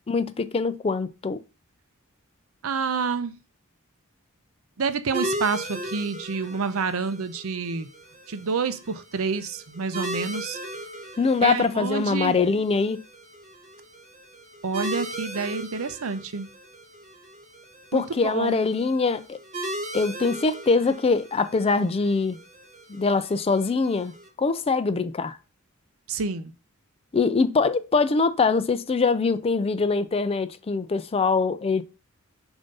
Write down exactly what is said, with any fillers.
Muito pequeno quanto? Ah, deve ter um espaço aqui de uma varanda de, de dois por três, mais ou menos. Não dá Ele para fazer pode... uma amarelinha aí? Olha que ideia interessante. Porque a amarelinha, eu tenho certeza que, apesar de dela ser sozinha, consegue brincar. Sim. E, e pode, pode notar, não sei se tu já viu, tem vídeo na internet que o pessoal eh,